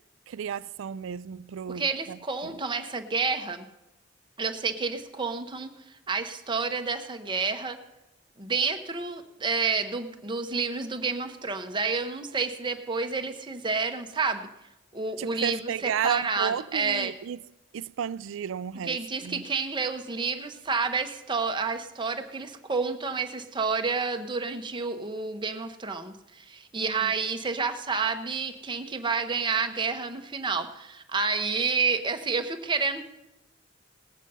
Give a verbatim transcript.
criação mesmo pro. Porque eles contam essa guerra, eu sei que eles contam a história dessa guerra dentro é, do, dos livros do Game of Thrones. Aí eu não sei se depois eles fizeram, sabe, o, tipo, o livro separado. É, e expandiram o resto. Quem diz que quem lê os livros sabe a, histó- a história, porque eles contam essa história durante o, o Game of Thrones. E hum. aí você já sabe quem que vai ganhar a guerra no final. Aí, assim, eu fico querendo